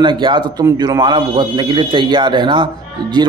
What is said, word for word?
न किया तो तुम जुर्माना भुगतने के लिए तैयार रहना।